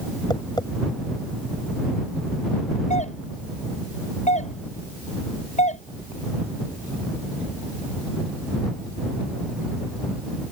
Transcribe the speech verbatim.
(no speech)